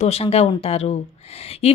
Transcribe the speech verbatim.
సంతోషంగా ఉంటారు.